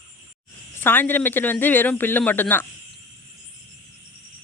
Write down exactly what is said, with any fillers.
சாயந்தரம் மேய்ச்சல் வந்து வெறும் புல்லு மட்டும்தான்.